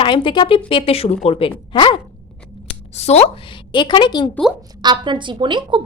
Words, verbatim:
Time থেকে আপনি পেতে শুরু করবেন। হ্যাঁ, সো এখানে কিন্তু আপনার জীবনে খুব